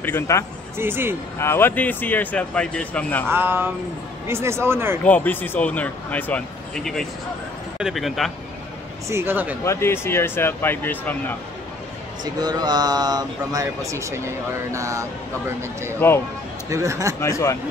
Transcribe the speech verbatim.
Pregunta? Si, si. Uh, what do you see yourself five years from now? Um, business owner. Oh, business owner. Nice one. Thank you guys. Pwede pregunta? Si, kasapin. What do you see yourself five years from now? Siguro um, from higher position yun or na government kayo. Wow. Nice one.